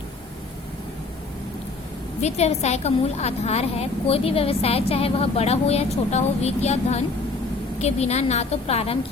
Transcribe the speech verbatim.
वित्त व्यवसाय का मूल आधार है। कोई भी व्यवसाय चाहे वह बड़ा हो या छोटा हो, वित्त या धन के बिना ना तो प्रारंभ